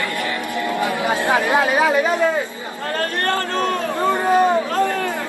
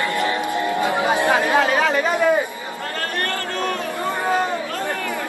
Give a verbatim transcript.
Dale, dale, dale, dale, dale.